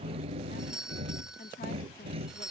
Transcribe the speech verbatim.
I'm trying to think what